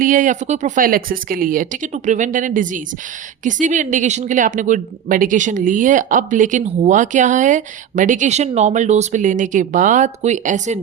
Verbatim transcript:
P है या फिर कोई प्रोफाइल एक्सेस के लिए है, ठीक है, टू प्रिवेंट एनी डिजीज़। किसी भी इंडिकेशन के लिए आपने कोई मेडिकेशन ली है, अब लेकिन हुआ क्या है, मेडिकेशन नॉर्मल डोज पे लेने के बाद कोई ऐसे